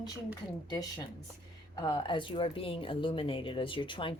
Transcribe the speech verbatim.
changing conditions uh, as you are being illuminated, as you're trying